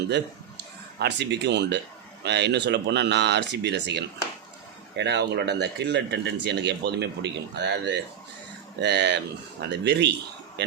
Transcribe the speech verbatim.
வந்து ஆர்சிபிக்கும் உண்டு. இன்னும் சொல்லப்போனால் நான் ஆர்சிபி ரசிகன். ஏன்னா அவங்களோட அந்த கில்லர் டெண்டன்சி எனக்கு எப்போதுமே பிடிக்கும். அதாவது அந்த வெறி